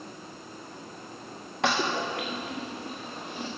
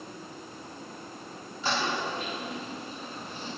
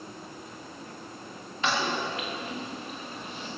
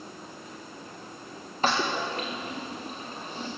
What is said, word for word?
(no speech)